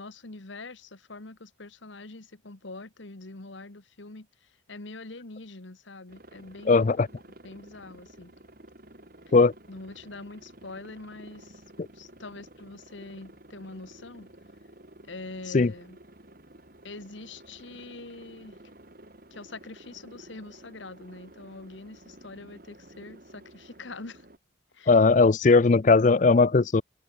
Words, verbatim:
nosso universo, a forma que os personagens se comportam e o desenrolar do filme é meio alienígena, sabe? É bem, Aham. bem bizarro, assim. Pô, Não vou te dar muito spoiler, mas talvez para você ter uma noção, sim. é, existe que é o sacrifício do cervo sagrado, né? Então alguém nessa história vai ter que ser sacrificado. Ah, é, o cervo, no caso, é uma pessoa.